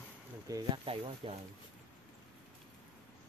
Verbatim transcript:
Đằng kia gắt cây quá trời.